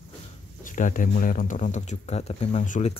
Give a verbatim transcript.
Sudah ada yang mulai rontok-rontok juga, tapi memang sulit